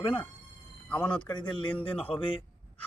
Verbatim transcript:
হবে না, আমানতকারীদের লেনদেন হবে